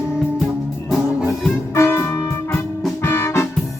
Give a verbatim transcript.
(no speech)